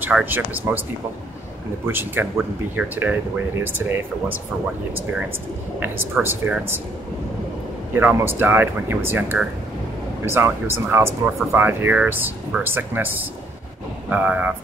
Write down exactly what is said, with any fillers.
hardship as most people, and that Bujinkan wouldn't be here today the way it is today if it wasn't for what he experienced and his perseverance. He had almost died when he was younger. He was, on, he was in the hospital for five years for a sickness. Uh,